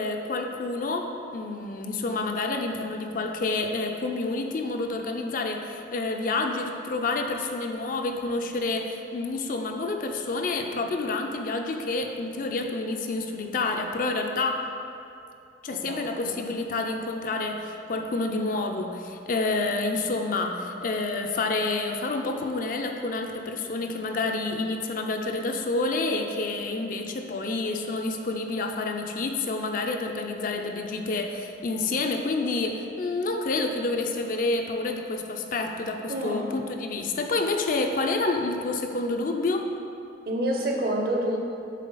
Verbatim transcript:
qualcuno, mh, insomma magari all'interno di qualche eh, community, in modo da organizzare eh, viaggi, trovare persone nuove, conoscere mh, insomma nuove persone proprio durante viaggi che in teoria tu inizi in solitaria, però in realtà c'è sempre la possibilità di incontrare qualcuno di nuovo, eh, insomma eh, fare, fare un po' comunella con altre persone che magari iniziano a viaggiare da sole e che invece poi sono disponibili a fare amicizia o magari ad organizzare delle gite insieme, quindi mh, non credo che dovresti avere paura di questo aspetto da questo mm. punto di vista. E poi invece qual era il tuo secondo dubbio? Il mio secondo dubbio